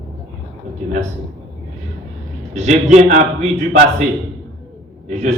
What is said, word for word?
Ok, merci. J'ai bien appris du passé et je